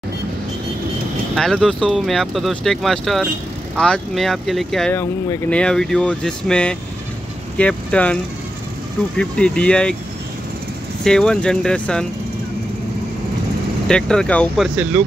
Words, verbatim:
Hello दोस्तों, मैं आपका दोस्त टेक मास्टर। आज मैं आपके लेके आया हूँ एक नया वीडियो जिसमें captain to fifty D I seven generation tractor का ऊपर से लुक